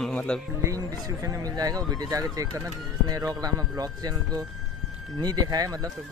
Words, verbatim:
मतलब link description में मिल जाएगा, वो वीडियो जाके चेक करना। जिसने रॉक लामा ब्लॉग चैनल को नहीं देखा है मतलब